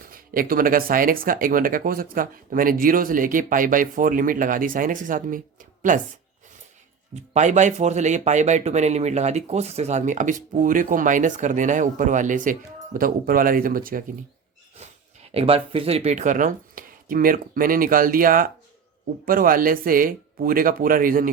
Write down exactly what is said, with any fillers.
एक तो मैंने रखा साइन एक्स का, एक मैंने रखा कोस एक्स का, तो मैंने जीरो से लेके पाई बाई फोर लिमिट लगा दी साइन एक्स के साथ में, प्लस पाई बाई फोर से लेके पाई बाई टू मैंने लिमिट लगा दी कोस एक्स के साथ में। अब इस पूरे को माइनस कर देना है ऊपर वाले से, बताओ ऊपर वाला रीजन बचेगा कि नहीं। एक बार फिर से रिपीट कर रहा हूँ कि मेरे मैंने निकाल दिया ऊपर वाले से पूरे का पूरा रीजन